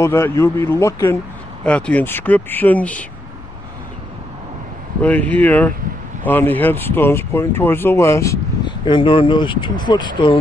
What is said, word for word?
So that you'll be looking at the inscriptions right here on the headstones pointing towards the west, and during those two footstones